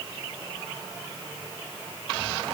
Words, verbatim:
(no speech)